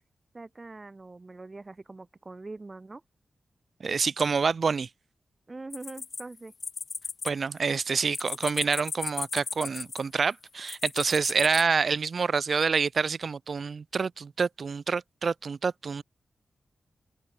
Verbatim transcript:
Sacan o melodías así como que con ritmo, ¿no? Eh, sí, como Bad Bunny. Ujú, ujú, entonces, Bueno, este sí, co- combinaron como acá con, con trap. Entonces era el mismo rasgueo de la guitarra, así como tun, tra, tun, ta, tun, tra, tra, tun, ta, tun.